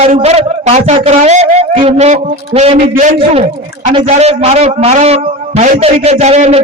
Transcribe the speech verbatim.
ઉપર પાછા કરાવે કે હું એની બેન છું અને જયારે મારો મારો ભાઈ તરીકે જયારે